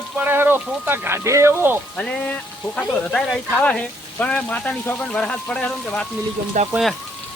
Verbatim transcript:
પરેરો સોતા ગાઢે એવો અને સોખા તો હૃદય રહી ખાવા છે પણ માતાની છોકરાને વરસાદ પડે કે વાત મિલી ગમતા કોઈ